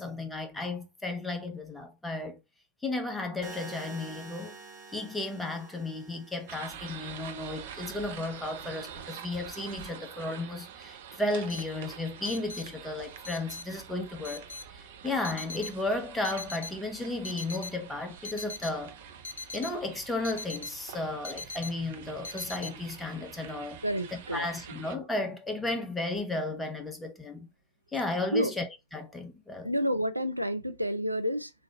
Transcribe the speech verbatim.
something. I, I felt like it was love, but he never had that fragile male ego. He came back to me. He kept asking me, no, no, it, it's going to work out for us because we have seen each other for almost twelve years. We have been with each other like friends. This is going to work. Yeah, and it worked out, but eventually we moved apart because of the, you know, external things. Uh, like, I mean, the society standards and all, the Correct. class and all. But it went very well when I was with him. Yeah, I always No, cherish that thing well. no, no. What I'm trying to tell here is